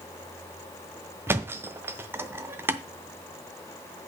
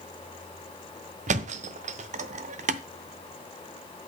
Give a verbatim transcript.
(no speech)